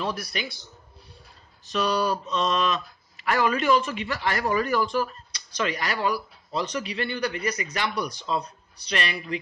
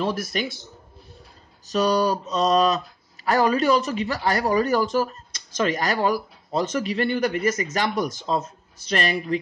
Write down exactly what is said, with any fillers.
know these things. So uh, I already also given I have already also sorry I have all also given you the various examples of strength, weakness,